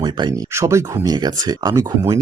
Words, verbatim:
সময় পাইনি, সবাই ঘুমিয়ে গেছে, আমি ঘুমোইনি।